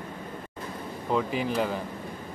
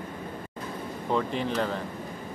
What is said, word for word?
fourteen eleven